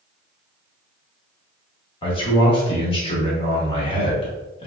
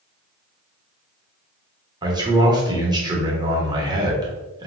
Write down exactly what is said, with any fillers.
I threw off the instrument on my head.